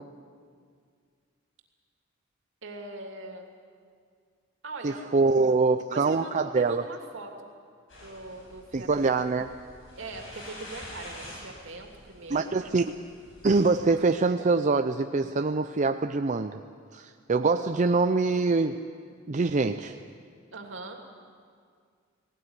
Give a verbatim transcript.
Eh, ah, Se olha, for depois cão eu ou mando eu mando cadela. uma foto do do Tem que olhar, vira-lata. né. É, porque tem que ver a cara, né, ver se não é preto Mas primeiro. assim, você fechando seus olhos e pensando no fiapo de manga. Eu gosto de nome de gente. Aham.